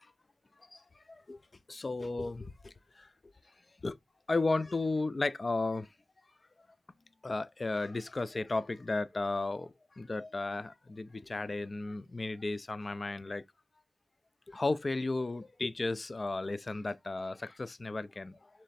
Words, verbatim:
So I want to like uh, uh, uh discuss a topic that uh that uh did which had in many days on my mind, like how failure teaches a lesson that uh, success never can.